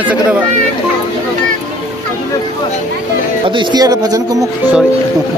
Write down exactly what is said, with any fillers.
Aduh, istiar fazan kamu, sorry.